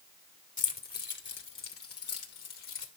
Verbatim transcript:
(no speech)